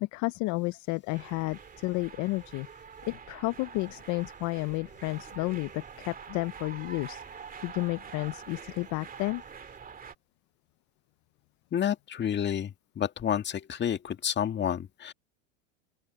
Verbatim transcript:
My cousin always said I had delayed energy. It probably explains why I made friends slowly but kept them for years. Did you make friends easily back then? Not really, but once I click with someone,